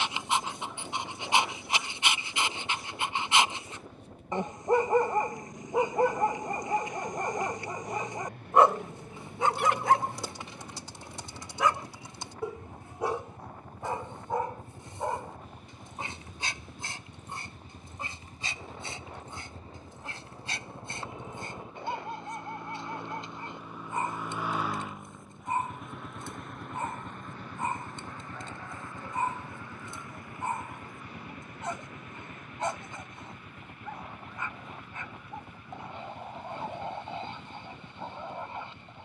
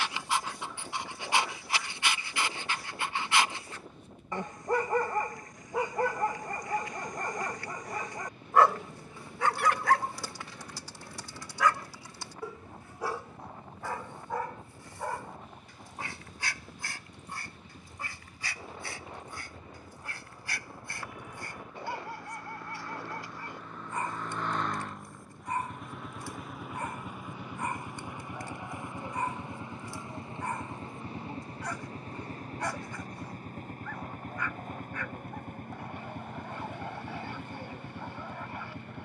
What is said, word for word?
(no speech)